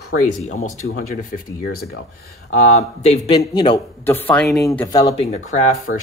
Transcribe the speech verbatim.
Crazy, almost two hundred fifty years ago. Um, they've been, you know, defining, developing the craft for